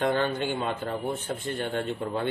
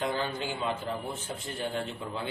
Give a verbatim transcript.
स्थानांतरण की मात्रा को सबसे ज़्यादा जो प्रभावित